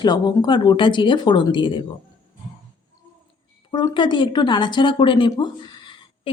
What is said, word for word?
লবঙ্গ আর গোটা জিরে ফোড়ন দিয়ে দেব। ফোড়নটা দিয়ে একটু নাড়াচাড়া করে নেব।